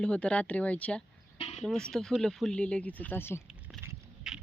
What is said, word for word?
होतं रात्री व्हायच्या तर मस्त फुलं फुलली लगेचच असे.